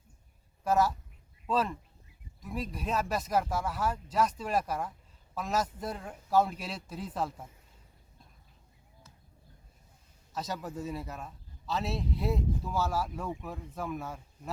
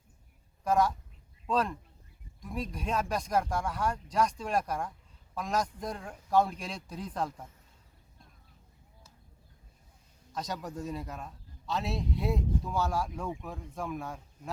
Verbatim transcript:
करा, पण तुम्ही घरी अभ्यास करताना हा जास्त वेळा करा. पन्नास जर काउंट केले तरी चालतात. अशा पद्धतीने करा आणि हे तुम्हाला लवकर जमणार नाही.